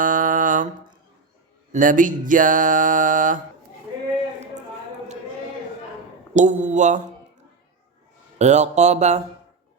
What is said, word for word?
نبيا قوة رقبة